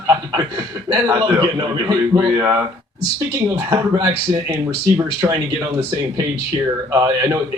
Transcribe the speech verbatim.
I love I getting over. Hey, well, we, uh... Speaking of quarterbacks and receivers trying to get on the same page here, uh, I know